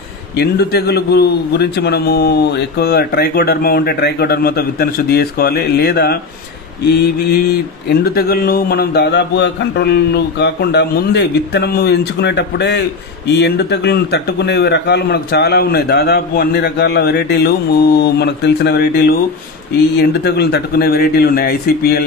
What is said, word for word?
ఎండు తెగులు గురించి మనము ఎక్కువగా ట్రైకోడర్మా ఉంటే ట్రైకోడర్మాతో విత్తన శుద్ధి చేసుకోవాలి. లేదా ఈ ఈ ఎండు తెగులను మనం దాదాపుగా కంట్రోల్ కాకుండా ముందే విత్తనం ఎంచుకునేటప్పుడే ఈ ఎండు తెగులను తట్టుకునే రకాలు మనకు చాలా ఉన్నాయి. దాదాపు అన్ని రకాల వెరైటీలు మనకు తెలిసిన వెరైటీలు ఈ ఎండు తెగులను తట్టుకునే వెరైటీలు ఉన్నాయి. ఐసీపీఎల్